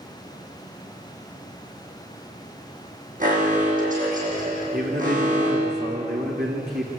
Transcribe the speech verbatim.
Even if they didn't work the funnel, they would have been keeping